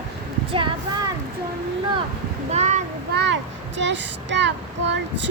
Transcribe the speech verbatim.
যাবার জন্য বারবার চেষ্টা করছি।